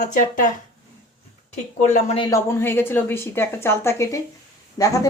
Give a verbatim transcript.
আচারটা ঠিক করলাম, মানে লবণ হয়ে গেছিলো বেশি, তো একটা চালতা কেটে দেখাতে